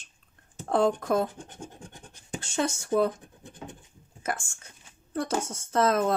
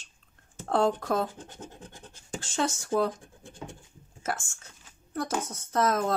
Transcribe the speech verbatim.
oko, krzesło, kask. No to została